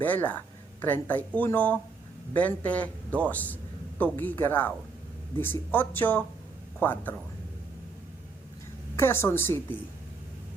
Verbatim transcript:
Bella, treinta y uno veintidós. Tuguegarao, dieciocho cuatro. Quezon City,